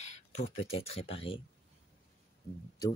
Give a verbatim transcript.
pour peut-être réparer d'autres